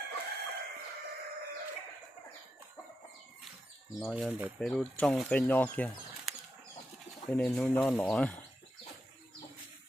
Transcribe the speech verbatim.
nó dân để cái đu trong cây nho kia, cái nên nó nho nọ